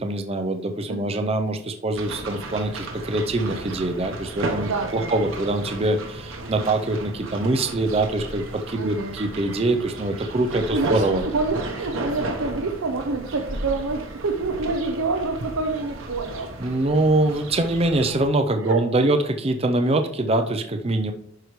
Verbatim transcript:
там, не знаю, вот, допустим, моя жена может использоваться там в плане каких-то креативных идей, да, то есть в этом Да. плохого, когда он тебе наталкивает на какие-то мысли, да, то есть как подкидывает какие-то идеи, то есть, ну, это круто, это Даже здорово. можно даже как близко можно писать, типа, мы мы идем, но потом я не понял. Ну, тем не менее, все равно, как бы, он дает какие-то наметки, да, то есть как минимум.